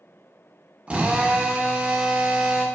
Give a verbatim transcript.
(no speech)